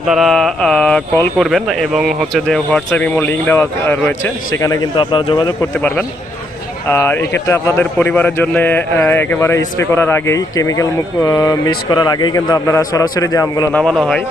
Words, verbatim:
আপনারা কল করবেন এবং হচ্ছে যে হোয়াটসঅ্যাপ ইমো লিঙ্ক দেওয়া রয়েছে, সেখানে কিন্তু আপনারা যোগাযোগ করতে পারবেন। আর এক্ষেত্রে আপনাদের পরিবারের জন্য একেবারে স্প্রে করার আগেই, কেমিক্যাল মিক্স করার আগেই কিন্তু আপনারা সরাসরি যে আমগুলো নামানো হয়